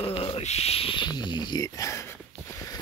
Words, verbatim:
Oh, shit.